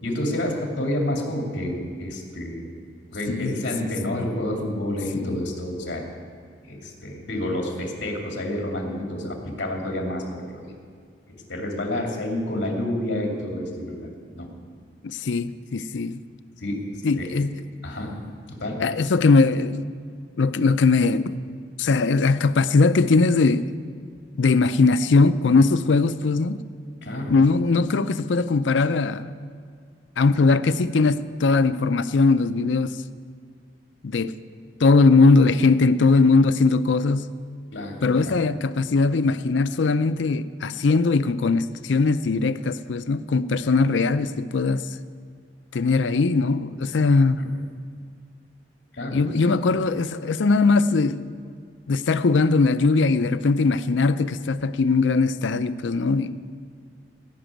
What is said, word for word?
Y otros era hasta todavía más como que, este, o sea, Sí, sí, interesante, ¿no? El sí. juego de fútbol ahí y todo esto, o sea, este, digo, los festejos ahí de los adultos aplicaban todavía más porque, oye, este, resbalarse ahí con la lluvia y todo esto, ¿verdad? No, Sí, sí, sí. sí, Sí, este, es, ajá, total, ah, eso que me, lo, que- lo que me, o sea, la capacidad que tienes de, de imaginación con esos juegos, pues, ¿no? claro, No, no creo que se pueda comparar a, a un lugar que sí tienes toda la información, los videos de todo el mundo, de gente en todo el mundo haciendo cosas, claro, pero claro, esa capacidad de imaginar solamente haciendo y con conexiones directas, pues, ¿no? Con personas reales que puedas tener ahí, ¿no? O sea, claro, yo, yo me sí, acuerdo, eso, eso nada más de, de estar jugando en la lluvia y de repente imaginarte que estás aquí en un gran estadio, pues, ¿no? Y,